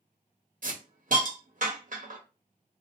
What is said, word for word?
(no speech)